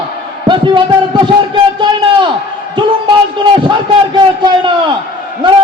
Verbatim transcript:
ফ্যাসিবাদের দোসরকে চায় না, জুলুমবাজ কোন সরকারকে চায় না।